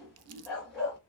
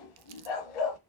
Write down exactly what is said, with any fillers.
(no speech)